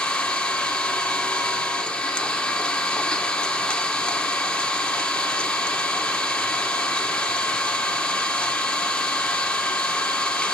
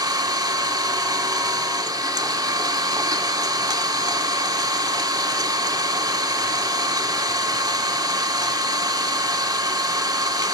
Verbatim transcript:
(no speech)